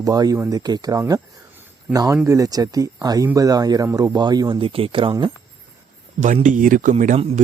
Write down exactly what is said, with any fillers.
ரூபாய் வந்து கேட்குறாங்க. நான்கு லட்சத்தி ஐம்பதாயிரம் ரூபாய் வந்து கேட்குறாங்க. வண்டி இருக்கும் இடம்